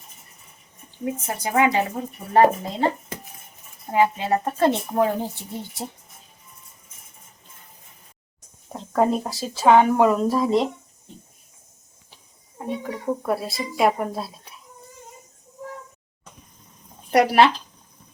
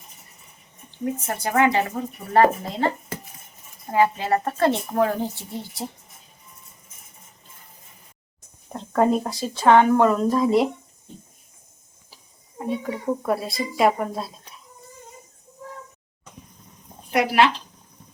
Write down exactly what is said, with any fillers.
मिक्सरच्या भांड्याला भरपूर लागलंय ना. आणि आपल्याला आता कणिक मळून ह्याची घ्यायची. तर कणिक अशी छान मळून झाली आणि इकडे कुकरच्या शिट्ट्या पण झाल्यात. तर ना